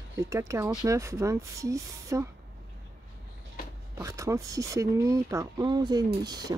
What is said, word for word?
Les quatre quarante-neuf, vingt-six par trente-six virgule cinq par onze virgule cinq.